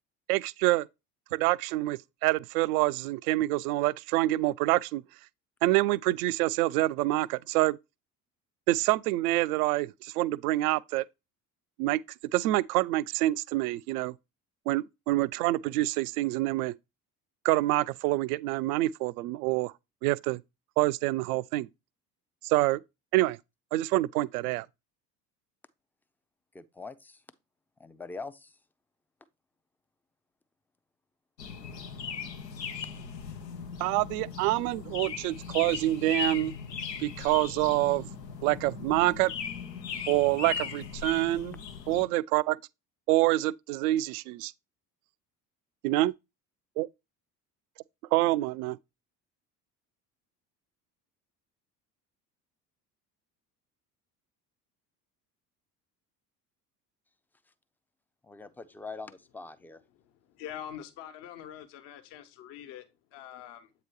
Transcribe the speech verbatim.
extra production with added fertilizers and chemicals and all that to try and get more production. And then we produce ourselves out of the market. So there's something there that I just wanted to bring up that makes, it doesn't make quite make sense to me, you know, when, when we're trying to produce these things and then we've got a market full and we get no money for them, or we have to close down the whole thing. So anyway, I just wanted to point that out. Good points. Anybody else? Are the almond orchards closing down because of lack of market or lack of return for their product, or is it disease issues? You know? Kyle might know. We're going to put you right on the spot here. Yeah, on the spot. I've been on the road, so I haven't had a chance to read it. Um,